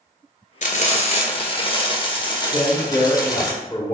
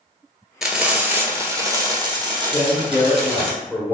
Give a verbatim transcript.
Then Garrett left for